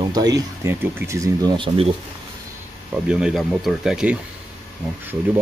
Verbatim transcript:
Então tá aí, tem aqui o kitzinho do nosso amigo Fabiano aí da Motortec aí. Ó, show de bola.